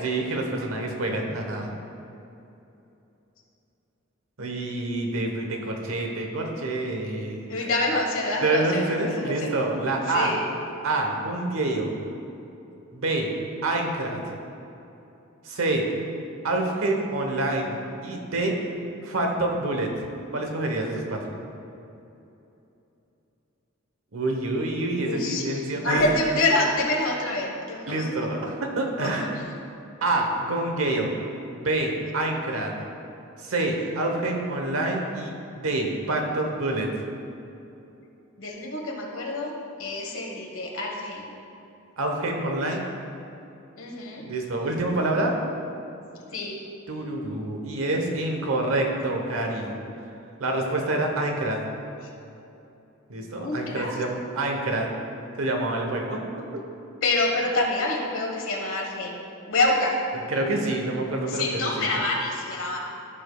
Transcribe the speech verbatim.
Sí, que los personajes juegan. Ajá. Uy, de, de corche, de corche. Uy, dame más opciones, ¿De dame más verdad opciones. opciones? Sí. Listo. La A. Sí. A. Un Gale. B. Minecraft. C. Alfheim Online. Y D. Phantom Bullet. ¿Cuál escogerías de esos cuatro? Uy, uy, uy, ese silencio. Ah, de, de, de verdad, démela otra vez. Listo. A. Con Gale. B. Minecraft. C. Alfheim Online. Y D. Phantom Bullet. Del único que me acuerdo es el de Alfheim. Alfheim Online. Ujú. Listo. Última palabra. Sí. Tururú. Y es incorrecto, Cari. La respuesta era Minecraft. Listo. Minecraft se llama- Minecraft se llamaba el juego. Pero, pero también había un juego que se llama Alfheim. Voy a buscar. Creo que sí, no me acuerdo. pero Sí, creo que no, sí. era malísimo.